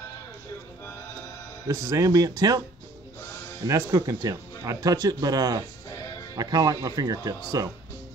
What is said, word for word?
This is ambient temp, and that's cooking temp. I'd touch it, but uh, I kind of like my fingertips. So